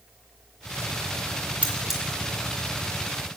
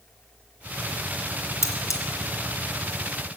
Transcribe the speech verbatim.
(no speech)